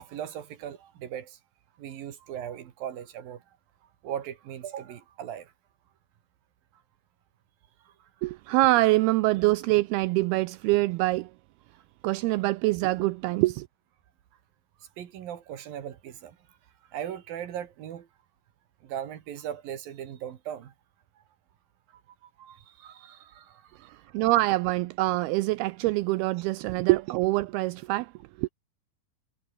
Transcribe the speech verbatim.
philosophical debates we used to have in college about what it means to be alive. Huh, I remember those late night debates fueled by questionable pizza good times. Speaking of questionable pizza, have you tried that new garment pizza placed in downtown? No, I haven't. Uh, is it actually good or just another overpriced fat?